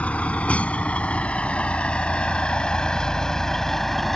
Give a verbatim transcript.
(no speech)